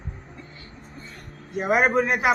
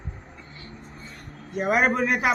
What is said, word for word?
जवाहर बोलण्याचा